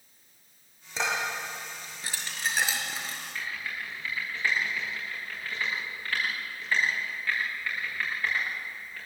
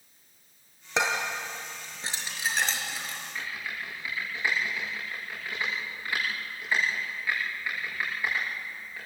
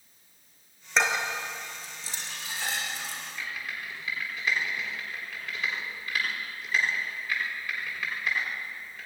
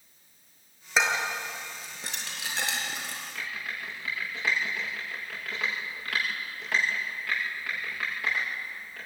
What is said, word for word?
(no speech)